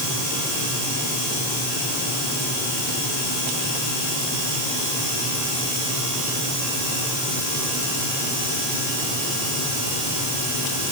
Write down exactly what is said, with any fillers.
(no speech)